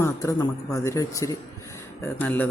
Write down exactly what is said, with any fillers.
മാത്രം നമുക്ക് മധുരം ഇച്ചിരി നല്ലത്.